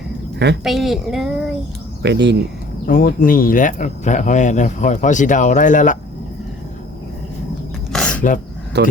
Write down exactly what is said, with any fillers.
ฮะไปลิ้นเลยไปลิ้นโอ้หนีแล้วพอพอพอสีดาวได้แล้วล่ะแล้ว